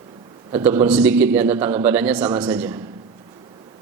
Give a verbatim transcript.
ataupun sedikit yang datang kepadanya sama saja.